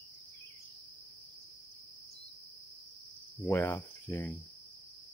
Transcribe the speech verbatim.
wafting